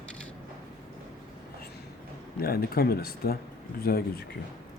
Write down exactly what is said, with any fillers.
Yani kamerası da güzel gözüküyor.